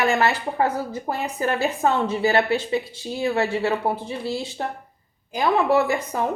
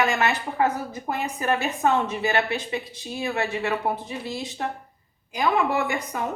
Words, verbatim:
é mais por causa de conhecer a versão, de ver a perspectiva, de ver o ponto de vista. É uma boa versão,